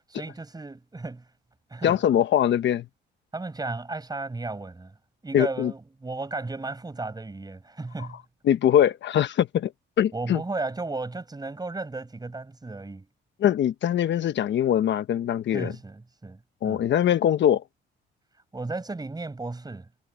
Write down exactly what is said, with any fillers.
所以就是讲什么话那边？他们讲爱沙尼亚文啊，一个我感觉蛮复杂的语言。你不会？我不会啊，就我就只能够认得几个单字而已。那你在那边是讲英文吗？跟当地人？是是。哦，你在那边工作？我在这里念博士。